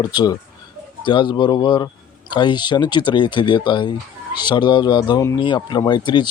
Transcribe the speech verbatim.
खर्च. त्याचबरोबर काही क्षणचित्रे येथे देत आहे. सरदार जाधवांनी आपल्या मैत्रीचं